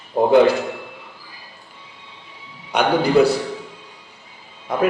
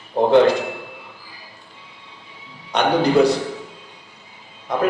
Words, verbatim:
August આજનો દિવસ આપણે